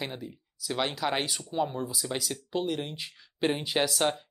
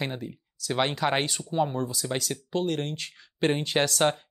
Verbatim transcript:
dele. Você vai encarar isso com amor, você vai ser tolerante perante essa